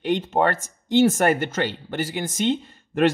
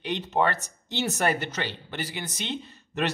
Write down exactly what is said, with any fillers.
eight parts inside the train. But as you can see,